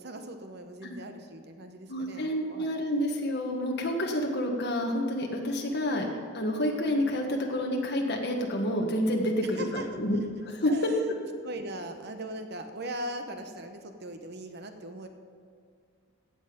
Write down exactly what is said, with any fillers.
探そうと思えば全然あるしみたいな感じですかね。公園にあるんですよ。もう教科書どころか、ほんとに私があの保育園に通ったところに描いた絵とかも全然出てくる感じです。すごいな。あ、でもなんか親からしたらね、取っておいてもいいかなって思い